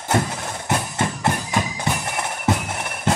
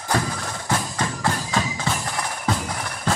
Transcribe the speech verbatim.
(no speech)